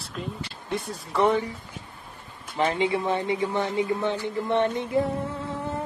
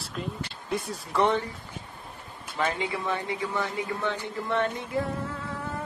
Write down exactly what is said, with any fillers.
Screen. This is Goalie. My nigga, my nigga, my nigga, my nigga, my nigga.